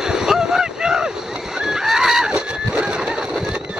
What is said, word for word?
Oh my gosh!